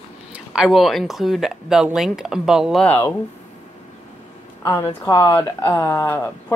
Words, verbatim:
I will include the link below. Um, it's called uh,